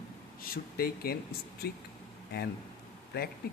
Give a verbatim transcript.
should take an strict and practical